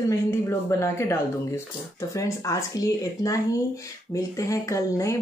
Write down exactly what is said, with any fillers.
मैं हिंदी ब्लॉग बना के डाल दूंगी उसको। तो फ्रेंड्स आज के लिए इतना ही, मिलते हैं कल नए